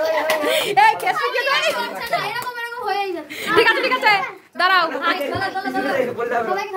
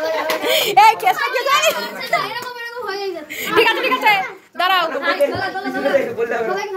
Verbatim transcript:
এই কেসটা কি জানি ঠিক আছে ঠিক আছে দাঁড়াও